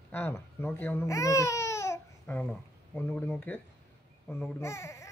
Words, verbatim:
ആണോ? നോക്കിയേ, ഒന്നും കൂടി നോക്കി. ആണോ? ഒന്നുകൂടി നോക്കിയേ, ഒന്നുകൂടി നോക്കി.